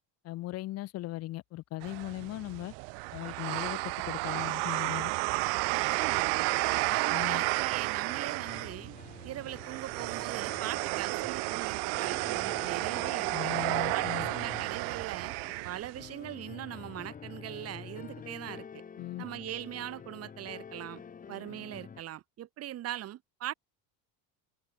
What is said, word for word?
அ முறைன்னு தான் சொல்ல வரீங்க. ஒரு கதை மூலியமா நம்ப அவங்களுக்கு நல்லத கத்துக் குடுக்கலாம் அப்படிங்கிற மாரி. நிச்சயமா. நம்ம ம். வாழ்க்கையிலேயே நம்மளே வந்து இரவுல தூங்க போகும்போது பாட்டுக்கு அசந்து தூங்குறதுக்கு பழக்கம் நமக்கு நிறையவே இருக்கு. பாட்டி ம். சொன்ன கதைகள்ல பல விஷயங்கள் இன்னும் நம்ம மனக்கண்கள்ல இருந்துகிட்டே தான் இருக்கு. ம். நம்ம ஏழ்மையான குடும்பத்தில இருக்கலாம், வறுமையில இருக்கலாம். எப்படி இருந்தாலும் பாட்